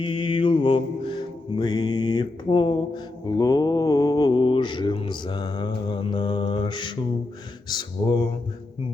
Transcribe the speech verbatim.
ми положим за нашу свободу.